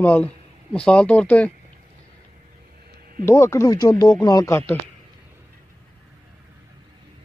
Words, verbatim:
ਨਾਲ ਮਿਸਾਲ ਤੌਰ ਤੇ ਦੋ ਏਕੜ ਦੇ ਵਿੱਚੋਂ ਦੋ ਕਨਾਲ ਕੱਟ